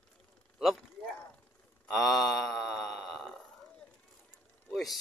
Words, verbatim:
Lep. Ah. Wih.